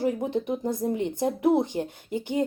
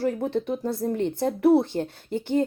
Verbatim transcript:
можуть бути тут на землі. Це духи, які